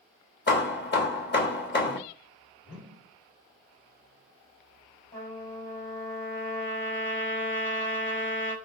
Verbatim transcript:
(no speech)